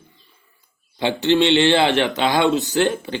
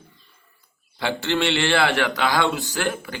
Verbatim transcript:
factory में ले जाया जाता है और उससे